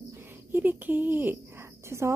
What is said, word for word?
히비키 추석